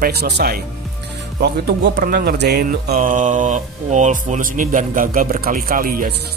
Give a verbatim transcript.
sampai selesai. Waktu itu gue pernah ngerjain uh, Wolf Bonus ini dan gagal berkali-kali ya.